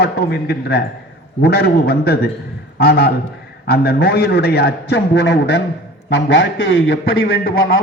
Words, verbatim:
மாட்டோம் என்கின்ற உணர்வு வந்தது. ஆனால் அந்த நோயினுடைய அச்சம் போனவுடன் நம் வாழ்க்கையை எப்படி வேண்டுமானாலும்